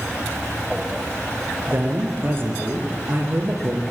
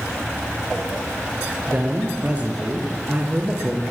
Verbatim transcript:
Then, presently, I heard the